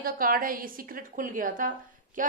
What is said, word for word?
का कार्ड है, ये सीक्रेट खुल गया था। क्या